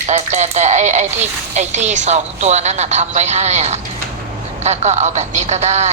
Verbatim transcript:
แต่แต่แต่ไอไอที่ไอที่สองตัวนั้นน่ะทำไว้ให้อ่ะก็ก็เอาแบบนี้ก็ได้